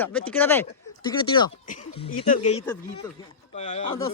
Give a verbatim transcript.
तिकडे नाही तिकडे तिकडं इथंच घे इथंच घे इथंच